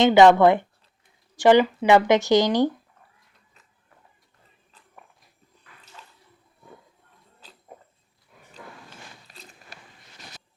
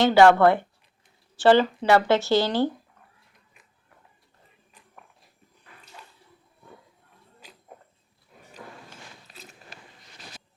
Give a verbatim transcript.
ডাব হয়। চলো ডাবটা খেয়ে নিই।